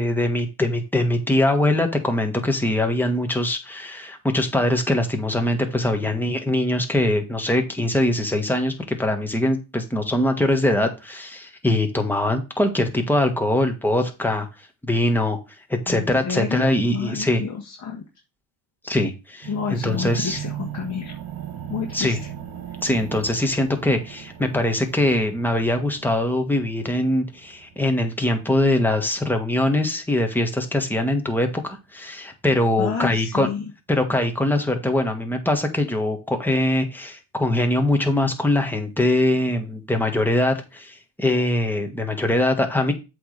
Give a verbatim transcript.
Eh, De mi, de mi, de mi tía abuela te comento que sí, habían muchos, muchos padres que lastimosamente pues habían ni- niños que, no sé, quince dieciséis años, porque para mí siguen, pues no son mayores de edad, y tomaban cualquier tipo de alcohol, vodka, vino, etcétera, ¿En etcétera, serio? y, y Ay, sí, Dios santo. sí. No, eso es muy triste, Entonces, Juan Camilo. Muy sí. triste. Sí, entonces sí siento que me parece que me habría gustado vivir en, en el tiempo de las reuniones y de fiestas que hacían en tu época, pero Ay, caí con, sí. pero caí con la suerte. Bueno, a mí me pasa que yo co- eh, congenio mucho más con la gente de, de mayor edad, eh, de mayor edad a, a mí.